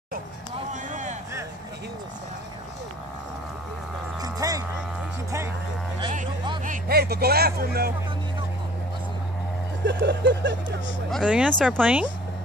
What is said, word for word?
Contain. Contain. Hey, but go after him though. Are they gonna start playing?